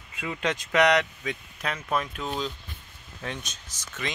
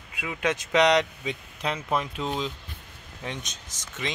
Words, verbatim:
True touchpad with ten point two inch screen.